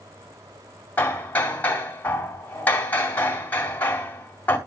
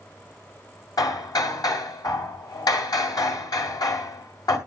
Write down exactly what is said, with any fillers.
(no speech)